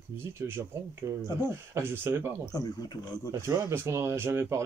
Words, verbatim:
musique, j'apprends que... Ah bon? Ah, je savais pas, moi. Ah, mais écoute, on va... Ah, tu vois, parce qu'on en a jamais parlé.